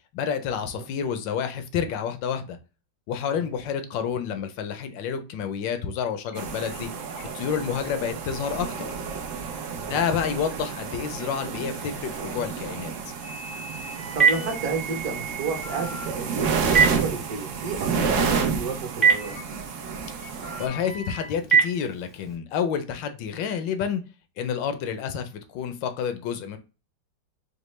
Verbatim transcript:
بدأت العصافير والزواحف ترجع واحدة واحدة، وحوالين بحيرة قارون لما الفلاحين قللوا الكيماويات وزرعوا شجر بلدي، الطيور المهاجرة بقت تظهر أكتر. ده بقى يوضح قد إيه الزراعة البيئية بتفرق في رجوع الكائنات. طب لو حد عايز يبدأ مشروع في قعدة تقليد إيه أكتر تحدي بيواجهه في الأول؟ والحقيقة في تحديات كتير، لكن أول تحدي غالبا إن الأرض للأسف بتكون فقدت جزء من